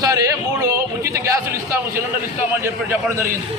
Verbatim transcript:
సరే మూడు ఉచిత గ్యాసులు ఇస్తాము, సిలిండర్లు ఇస్తామని చెప్పి చెప్పడం జరిగింది.